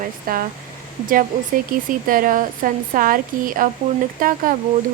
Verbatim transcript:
जब उसे किसी तरह संसार की अपूर्णता का बोध